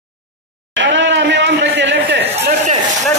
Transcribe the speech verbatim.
Around, me on, right there, left, left, left.